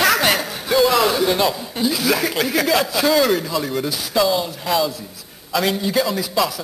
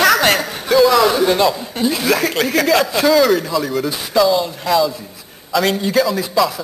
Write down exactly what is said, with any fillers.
have it. Two houses enough. Exactly. You can get a tour in Hollywood of stars' houses. I mean, you get on this bus